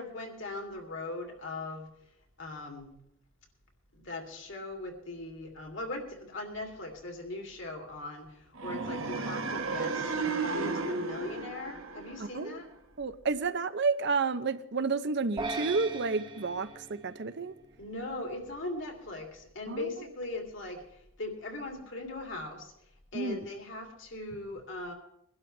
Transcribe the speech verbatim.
went down the road of um, that show with the, um, well, I went to, on Netflix, there's a new show on where it's like you have to guess who's the millionaire. Have you seen oh. that? Is that not like um like one of those things on YouTube, like Vox, like that type of thing? No, it's on Netflix, and oh. basically it's like they, everyone's put into a house, and mm. they have to uh,